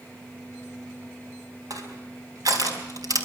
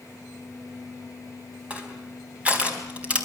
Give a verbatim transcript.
(no speech)